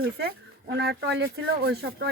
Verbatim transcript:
হয়েছে, ওনার টয়লেট ছিল, ওই সব